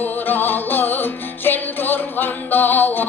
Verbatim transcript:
Уралып жел тұрғанда